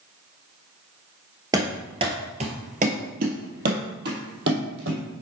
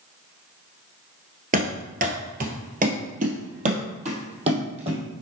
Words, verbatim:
(no speech)